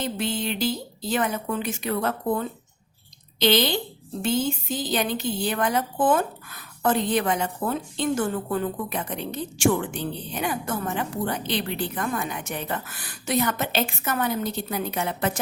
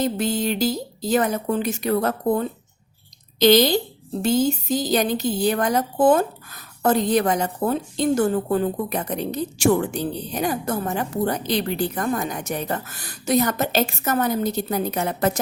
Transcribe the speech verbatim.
B D, ये वाला कोण किसके होगा, कोण ए बी सी, यानी कि ये वाला कोण और ये वाला कोण, इन दोनों कोणों को क्या करेंगे, जोड़ देंगे, है ना। तो हमारा पूरा ए बी डी का मान आ जाएगा। तो यहाँ पर x का मान हमने कितना निकाला, पचास।